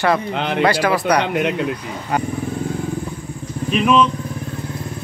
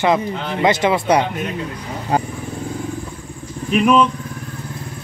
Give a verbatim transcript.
বাইশটা বস্তা।